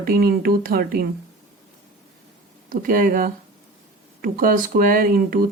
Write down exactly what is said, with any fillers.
thirteen into thirteen, तो क्या आएगा टू का स्क्वायर इंटू